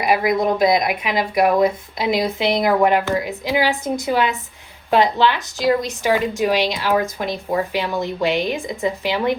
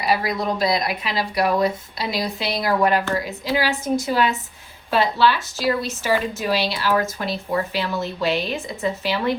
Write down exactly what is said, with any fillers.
Every little bit, I kind of go with a new thing or whatever is interesting to us. But last year we started doing Our twenty-four Family Ways. It's a family